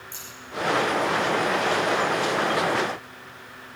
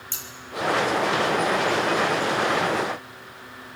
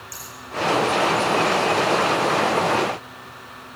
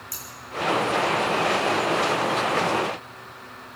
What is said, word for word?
(no speech)